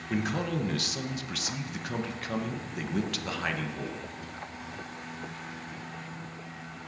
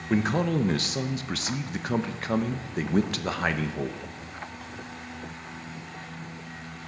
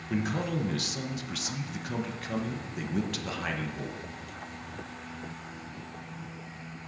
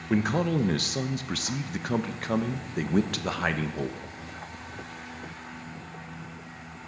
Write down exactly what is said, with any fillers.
When Connell and his sons perceived the company coming, they went to the hiding hole.